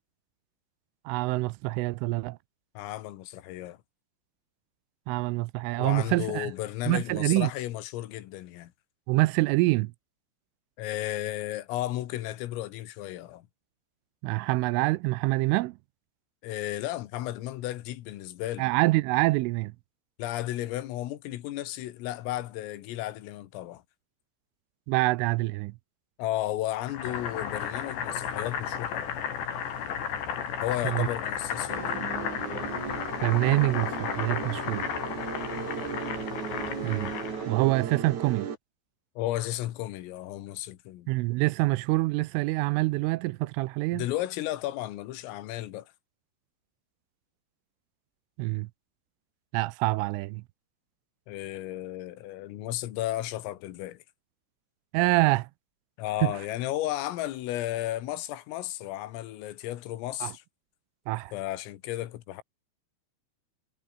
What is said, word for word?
عمل مسرحيات ولا لا؟ عمل مسرحيات. عمل مسرحيات، هو وعنده مسلسل. برنامج ممثل قديم. مسرحي مشهور جدا يعني. ممثل قديم. اه, آه ممكن نعتبره قديم شوية اه. محمد عاد... محمد إمام. آه، لا محمد إمام ده جديد بالنسبة آه، لي. عادل عادل إمام. لا عادل إمام هو ممكن يكون نفسي، لا بعد جيل عادل إمام طبعا. بعد عادل إمام. اه هو عنده برنامج مسرحيات مشهور قوي. هو يعتبر تمام. مؤسسه يعني. برنامج مسرحيات مشهور. مم. وهو أساسا كوميدي. هو اساسا كوميدي، اه هو ممثل كوميدي. مم. لسه مشهور، لسه ليه أعمال دلوقتي الفترة الحالية؟ دلوقتي لا طبعا ملوش اعمال بقى. مم. لا، صعب عليا دي. آه، الممثل ده اشرف عبد الباقي. آه. اه يعني هو عمل آه، مسرح مصر وعمل تياترو صح. مصر. صح. فعشان كده كنت بحب.